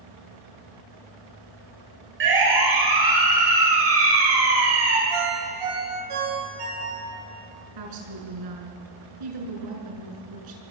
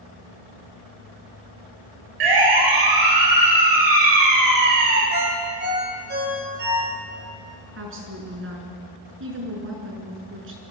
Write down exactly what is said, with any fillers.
Absolutely not. Even the weapon with which